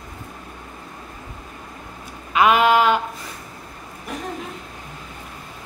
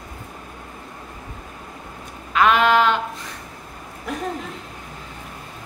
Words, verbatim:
Ah.